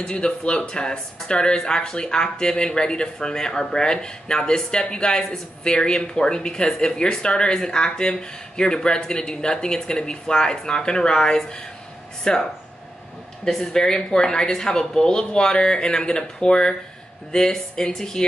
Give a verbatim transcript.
do the float test. Starter is actually active and ready to ferment our bread. Now this step, you guys, is very important because if your starter isn't active, your bread's gonna do nothing. It's gonna be flat, it's not gonna rise. So this is very important. I just have a bowl of water and I'm gonna pour this into here.